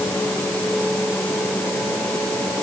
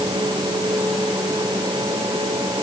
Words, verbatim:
(no speech)